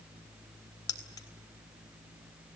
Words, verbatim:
(no speech)